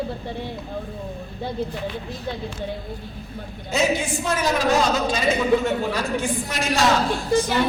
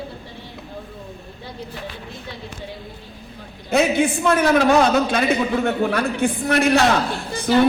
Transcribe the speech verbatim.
ಏ ಕಿಸ್ ಮಾಡಿಲ್ಲ ಮೇಡಮ್, ಅದೊಂದು ಕ್ಲಾರಿಟಿ ಕೊಟ್ಬಿಡ್ಬೇಕು. ನಾನು ಕಿಸ್ ಮಾಡಿಲ್ಲ.